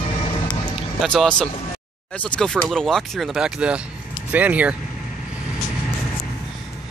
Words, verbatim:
That's awesome. Guys, let's go for a little walkthrough in the back of the van here.